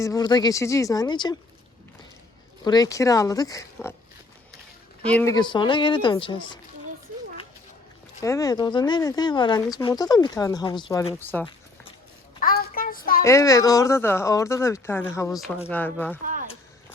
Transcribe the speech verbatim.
Biz burada geçiciyiz anneciğim. Burayı kiraladık. yirmi gün sonra geri döneceğiz. Evet, orada nerede ne var anneciğim? Orada da mı bir tane havuz var yoksa? Evet, orada da. Orada da bir tane havuz var galiba.